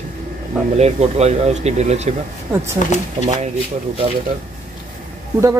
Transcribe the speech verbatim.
मलेरकोटला जो है उसकी डीलरशिप है। अच्छा जी। हमारे यहाँ पर रूटावेटर रूटावेटर